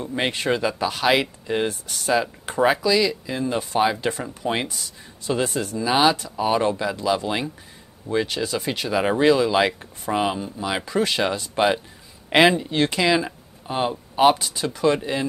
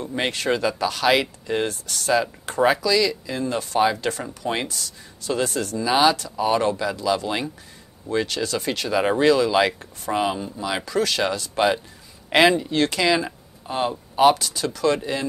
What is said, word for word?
make sure that the height is set correctly in the five different points. So this is not auto bed leveling, which is a feature that I really like from my Prushas. But and you can uh, opt to put in